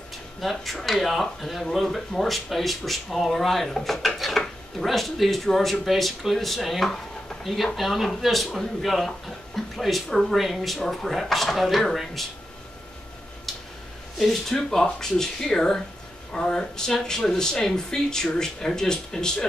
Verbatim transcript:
that tray out and have a little bit more space for smaller items. The rest of these drawers are basically the same. You get down into this one, we've got a place for rings or perhaps stud earrings. These two boxes here are essentially the same features. They're just, instead